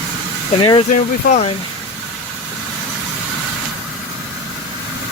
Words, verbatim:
and everything will be fine.